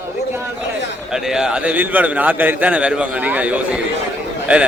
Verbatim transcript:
அப்படியே அதை வீல் படம் நான் கழித்தானே வருவாங்க. நீங்க யோசிக்கிறீங்க என்ன?